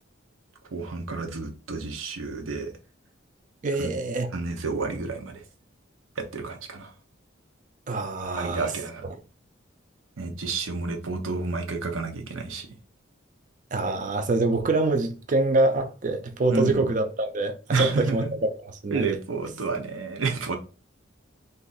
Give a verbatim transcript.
後半からずっと実習で、えー、さんねん生終わりぐらいまでやってる感じかな。ああ。間空けながら、ね、実習もレポートを毎回書かなきゃいけないし。ああ、それで僕らも実験があって、レポート時刻だったんで、ちょっと気持ちよかったかもしれないレです。ポートはね、レポ